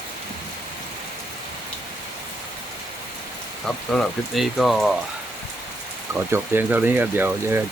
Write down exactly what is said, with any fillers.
ครับสำหรับคลิปนี้ก็ขอจบเพียงเท่านี้กันเดี๋ยวจะ